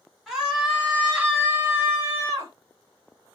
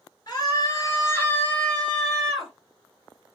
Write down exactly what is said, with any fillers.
(no speech)